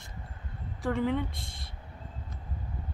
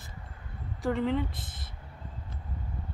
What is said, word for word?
thirty minutes.